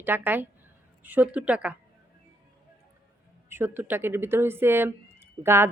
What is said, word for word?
টাকায় সত্তর টাকা সত্তর টাকার ভিতরে হয়েছে গাজর